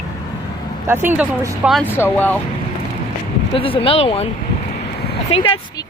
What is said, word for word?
That thing doesn't respond so well. But there's another one. I think that's the